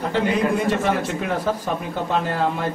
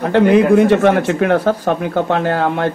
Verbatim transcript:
అంటే మీ గురించి ఎప్పుడైనా చెప్పిండా సార్ స్వప్నిక పాండే అమ్మాయి?